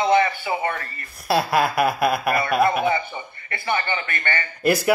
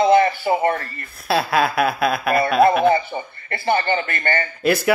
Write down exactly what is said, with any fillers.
I laugh so hard at you. I will laugh so. It's not gonna be, man. It's gonna.